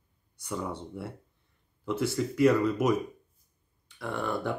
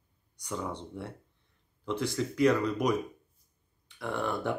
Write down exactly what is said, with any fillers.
сразу, да. Вот если первый бой, э,